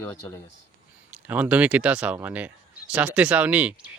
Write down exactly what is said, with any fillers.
এবার চলে গেছে। এখন তুমি কিতা চাও, মানে শাস্তি চাও নি?